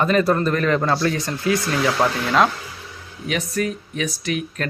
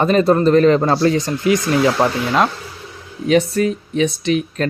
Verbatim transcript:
அதனைத் தொடர்ந்து வேலைவாய்ப்பு அப்ளிகேஷன் ஃபீஸ் நீங்கள் பார்த்தீங்கன்னா எஸ்சி எஸ்டி